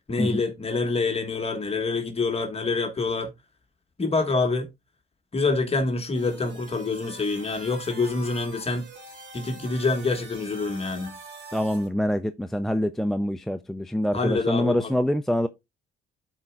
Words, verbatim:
Hı hı. Neyle, nelerle eğleniyorlar, nelere gidiyorlar, neler yapıyorlar. Bir bak abi. Güzelce kendini şu illetten kurtar, gözünü seveyim yani. Yoksa gözümüzün önünde sen gidip gideceğim, gerçekten üzülürüm yani. Tamamdır, merak etme, sen halledeceğim ben bu işi her türlü. Şimdi Hallet arkadaşlar abi. numarasını alayım sana da.